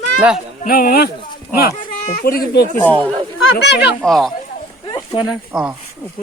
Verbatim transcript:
来，那我们妈，我玻璃给我不行。哦。哦。关呢？啊。